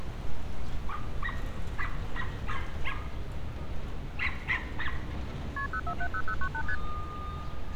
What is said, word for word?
(no speech)